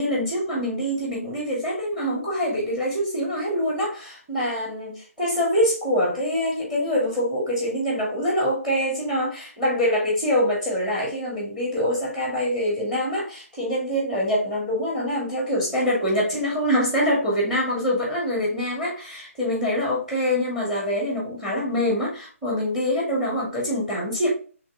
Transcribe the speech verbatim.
Lần trước mà mình đi thì mình cũng đi Vietjet đấy mà hổng có hề bị delay chút xíu nào hết luôn á. Mà cái service của cái những cái người mà phục vụ cái chuyến đi Nhật nó cũng rất là ô kê, chứ nó đặc biệt là cái chiều mà trở lại khi mà mình đi từ Osaka bay về Việt Nam á, thì nhân viên ở Nhật nó đúng là nó làm theo kiểu standard của Nhật chứ nó không làm standard của Việt Nam, mặc dù vẫn là người Việt Nam á. Thì mình thấy là ô kê, nhưng mà giá vé thì nó cũng khá là mềm á, hồi mình đi hết đâu đó khoảng cỡ chừng tám triệu.